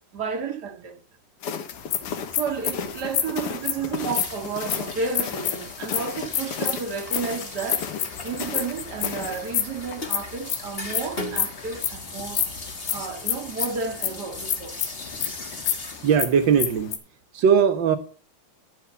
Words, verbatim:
viral content. So it, let's say the criticism of awards of their opinion and also push them to recognize that independent and uh, regional artists are more active and more, uh, you know, more than ever before. Yeah, definitely. So, uh,